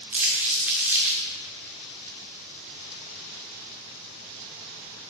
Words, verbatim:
(no speech)